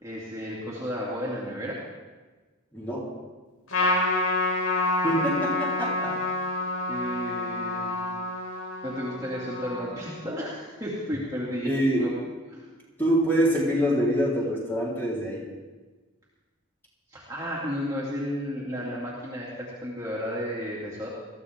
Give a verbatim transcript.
Es el coso de agua de la nevera. No. ¿No te gustaría soltar una pista? Estoy perdido. Eh, tú puedes servir las bebidas del restaurante desde ahí. Ah, no, no es el, la, la máquina esta expendedora de, de soda.